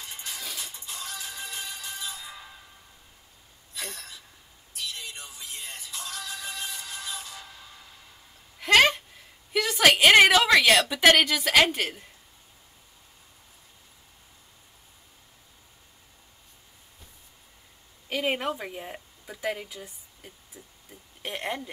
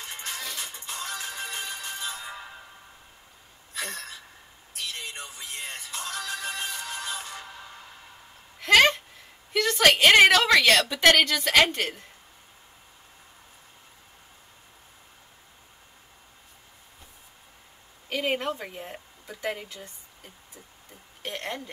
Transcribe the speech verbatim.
Huh? He's just like, it ain't over yet, but then it just ended. It ain't over yet, but then it just, it, it, it, it ended.